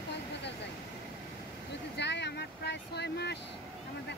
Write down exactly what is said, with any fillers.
কক্সবাজার যাই, যদি যাই আমার প্রায় ছয় মাস আমার